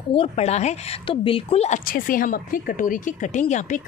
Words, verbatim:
और पड़ा है, तो बिल्कुल अच्छे से हम अपनी कटोरी की कटिंग यहाँ पे